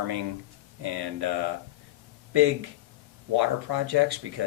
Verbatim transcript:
farming and uh, big water projects, because